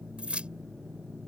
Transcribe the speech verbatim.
(no speech)